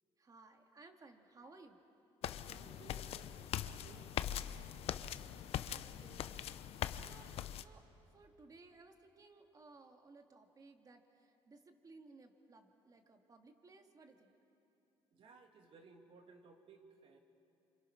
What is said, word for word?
Hi, I'm fine. How are you? Uh, so for today, I was thinking uh, on a topic that discipline in a pub, like a public place. What do you think? Yeah, it is very important topic, and